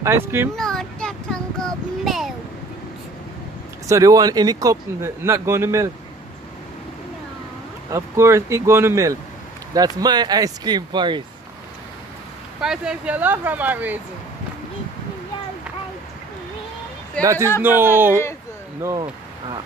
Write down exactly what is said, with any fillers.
Ice cream? No, that can go melt. So the one in the cup not going to melt? No. Of course it's going to melt. That's my ice cream, Paris. Paris says you love rum or raisin? This is your ice cream. That is no. No. Ah.